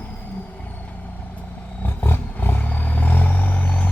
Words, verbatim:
(no speech)